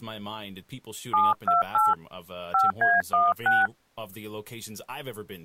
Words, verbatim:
my mind at people shooting up in the bathroom of uh, Tim Hortons of, of any of the locations I've ever been